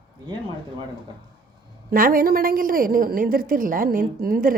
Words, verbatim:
ಏನು ಮಾಡ್ತೀರಿ ಮಾಡಿ ನಾವೇನು ಮಾಡಂಗಿಲ್ಲ ರೀ ನೀವು ನಿಂದಿರ್ತಿರಲ್ಲ ನಿಂದ್ರ